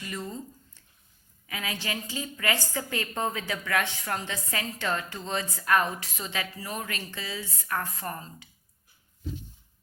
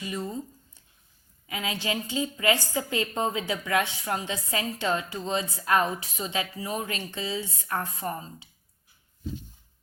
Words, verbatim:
glue, and I gently press the paper with the brush from the center towards out so that no wrinkles are formed.